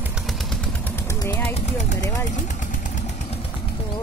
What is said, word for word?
मैं आई थी और गरेवाल जी। तो